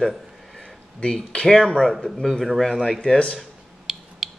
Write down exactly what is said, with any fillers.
the, the camera moving around like this.